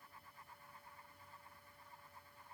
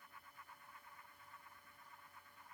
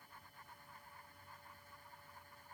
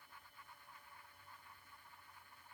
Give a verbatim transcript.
(no speech)